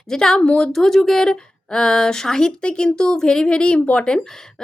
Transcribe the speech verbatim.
যেটা মধ্যযুগের সাহিত্যে কিন্তু ভেরি ভেরি ইম্পর্টেন্ট।